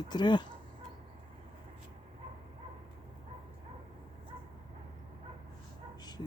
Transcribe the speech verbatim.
Три.